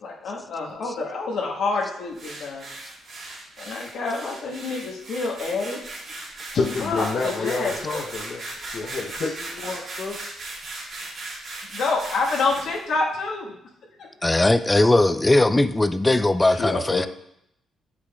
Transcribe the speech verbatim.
Like, uh, uh, I, was a, I was in a hard sleep this time. And I got up, I said, you need to still add it. Took you oh, a nap when y'all was talking, yeah. Yeah, I had to take you one stuff. Go, I've been on TikTok too. Hey, I ain't, hey, look, hell, me with the day go by kind of fast.